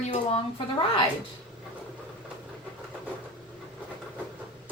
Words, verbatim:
you along for the ride.